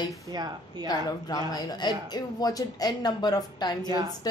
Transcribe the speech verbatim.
yeah, yeah, kind of drama, yeah, you know, yeah. and you watch it n number of times, yeah. you'll still